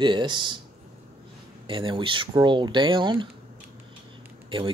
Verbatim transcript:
this, and then we scroll down, and we